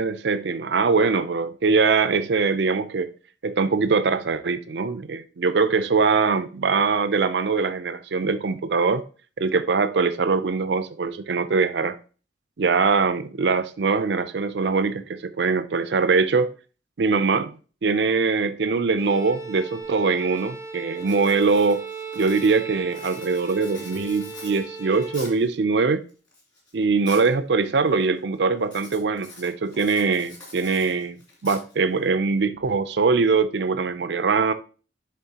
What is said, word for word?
de séptima. Ah, bueno, pero es que ya ese, digamos que está un poquito atrasadito, ¿no? Eh, yo creo que eso va, va de la mano de la generación del computador, el que puedas actualizarlo al Windows once, por eso es que no te dejará. Ya las nuevas generaciones son las únicas que se pueden actualizar. De hecho, mi mamá tiene, tiene un Lenovo de esos todo en uno, que es modelo, yo diría que alrededor de dos mil dieciocho, dos mil diecinueve, y no le deja actualizarlo, y el computador es bastante bueno. De hecho, tiene, tiene ba- eh, un disco sólido, tiene buena memoria RAM,